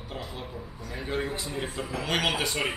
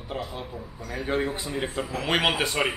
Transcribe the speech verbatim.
trabajado con, con él. Yo digo que es un director como muy Montessori.